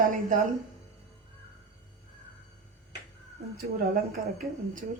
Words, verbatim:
ನಿಧಾನ ಒಂಚೂರು ಅಲಂಕಾರಕ್ಕೆ ಒಂಚೂರು